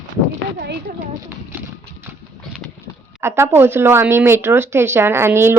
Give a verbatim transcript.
आता पोहोचलो आम्ही मेट्रो स्टेशन आणि